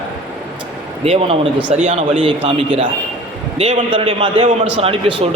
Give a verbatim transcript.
தேவன் அவனுக்கு சரியான வழியை காமிக்கிறார். தேவன் தன்னுடைய மா தேவ மனுஷன் அனுப்பி சொல்கிறார்,